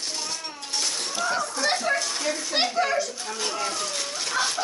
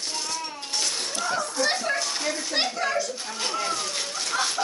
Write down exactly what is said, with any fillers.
Slippers! Slippers!